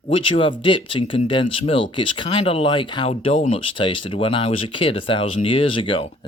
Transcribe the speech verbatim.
which you have dipped in condensed milk. It's kind of like how donuts tasted when I was a kid a thousand years ago.